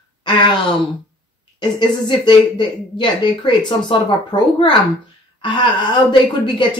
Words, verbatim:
Um, it's, it's as if they, they, yeah, they create some sort of a program, how they could be getting